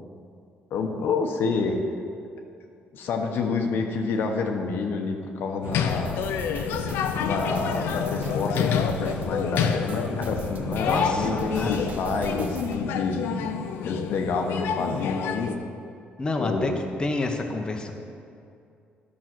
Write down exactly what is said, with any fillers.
Eu, eu não sei. O sabre de luz meio que virar vermelho ali por causa da. da, da resposta da personalidade. Não era assim, não era assim, os pais, assim, que eles pegavam e faziam assim. Não, até que tem essa conversa.